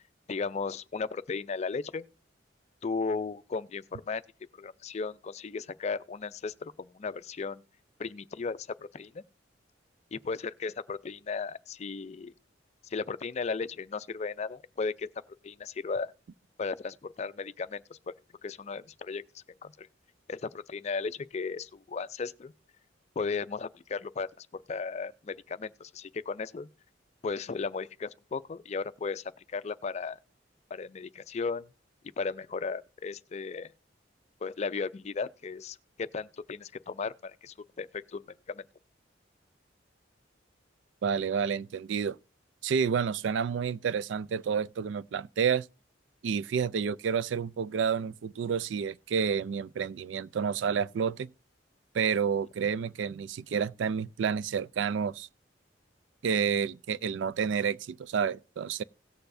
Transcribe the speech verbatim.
digamos, una proteína de la leche. Tú con bioinformática y programación consigues sacar un ancestro como una versión primitiva de esa proteína. Y puede ser que esa proteína, si, si la proteína de la leche no sirve de nada, puede que esta proteína sirva para transportar medicamentos, por ejemplo, que es uno de mis proyectos que encontré. Esta proteína de la leche, que es su ancestro, podemos aplicarlo para transportar medicamentos. Así que con eso, pues la modificas un poco y ahora puedes aplicarla para, para medicación y para mejorar este, pues, la viabilidad, que es qué tanto tienes que tomar para que surte efecto un medicamento. Vale, vale, entendido. Sí, bueno, suena muy interesante todo esto que me planteas. Y fíjate, yo quiero hacer un posgrado en un futuro si es que mi emprendimiento no sale a flote, pero créeme que ni siquiera está en mis planes cercanos el, que el no tener éxito, ¿sabes? Entonces,